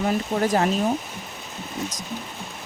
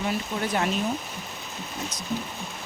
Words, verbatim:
Comment করে জানিও।